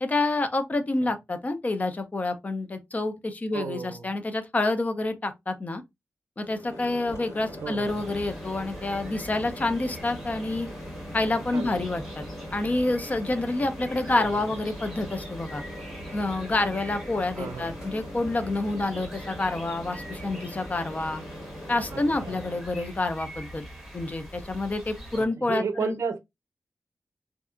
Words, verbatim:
तर त्या अप्रतिम लागतात हां, तेलाच्या पोळ्या पण त्या चव त्याची हो, वेगळीच असते हो. आणि त्याच्यात हळद वगैरे टाकतात ना, मग त्याचा काही वेगळाच हो, कलर हो. वगैरे येतो आणि त्या दिसायला छान दिसतात आणि खायला पण भारी अगदी. वाटतात आणि स जनरली आपल्याकडे गारवा वगैरे पद्धत असते बघा. अ, गारव्याला पोळ्या हां, देतात. हां. म्हणजे कोण लग्न होऊन आलं त्याचा गारवा, वास्तुशांतीचा गारवा. ते असतं ना आपल्याकडे बरेच गारवा पद्धत म्हणजे त्याच्यामध्ये ते अच्छा. हे पुरणपोळ्या हे तर कोणत्या